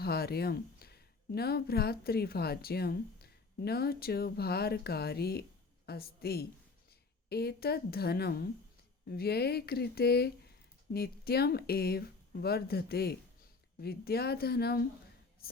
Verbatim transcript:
भार्यं न भ्रातृभाज्यं न च भारकारी अस्ति। एतद् धनं व्ययकृते नित्यम् एव वर्धते। विद्याधनं